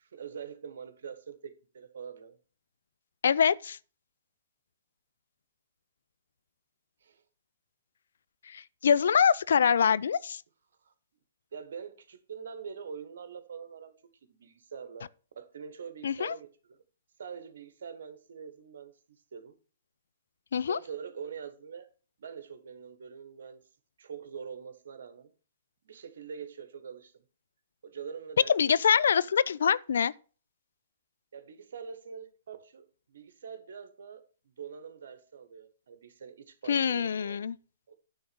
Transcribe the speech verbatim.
Özellikle manipülasyon teknikleri falan değil mi? Evet. Yazılıma nasıl karar verdiniz? Ya ben küçüklüğümden beri oyunlarla falan aram çok iyiydi, bilgisayarla. Vaktimin çoğu bilgisayarla geçiyordu. Sadece bilgisayar mühendisliği ve yazılım mühendisliği istiyordum. Hı hı. Sonuç olarak onu yazdım ve ben de çok memnunum. Bölümün mühendisliği çok zor olmasına rağmen bir şekilde geçiyor, çok alıştım. Hocalarım ve Peki bilgisayarla arasındaki fark ne? Ya bilgisayarla arasındaki fark şu, bilgisayar biraz daha donanım dersi alıyor. Hani bilgisayarın iç parçaları. Hmm.